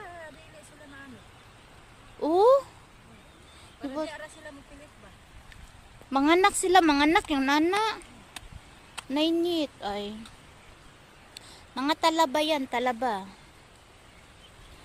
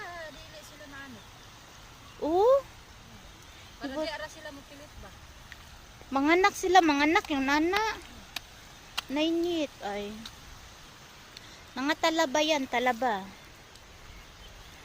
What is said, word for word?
Dili sila mani. Oo? Pero di ara sila mapilit ba? Manganak sila, manganak yung nana. Nainit ay. Mga talaba yan, talaba.